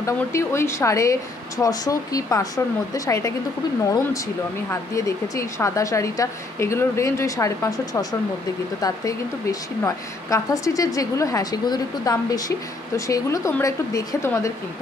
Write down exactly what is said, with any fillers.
মোটামুটি ওই সাড়ে ছশো কি পাঁচশোর মধ্যে। শাড়িটা কিন্তু খুবই নরম ছিল, আমি হাত দিয়ে দেখেছি এই সাদা শাড়িটা, এগুলোর রেঞ্জ ওই সাড়ে পাঁচশো ছশোর মধ্যে, কিন্তু তার থেকে কিন্তু বেশি নয়। কাঁথা স্টিচের যেগুলো হ্যাঁ সেগুলোর একটু দাম বেশি, তো সেইগুলো তোমরা একটু দেখে তোমাদের কিনতে